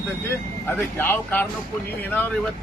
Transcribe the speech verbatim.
ಅದಕ್ಕೆ ಯಾವ ಕಾರಣಕ್ಕೂ ನೀವು ಏನಾದ್ರು ಇವತ್ತು